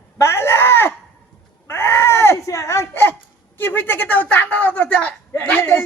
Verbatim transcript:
বালে বে কি ভিতে কে তো তান্ডা তো